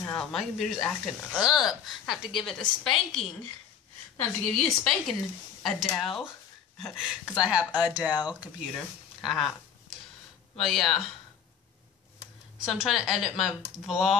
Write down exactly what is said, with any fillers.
Oh, my computer's acting up. I have to give it a spanking. I have to give you a spanking, Adele. Because I have a Dell computer. Haha. But yeah. So I'm trying to edit my vlog.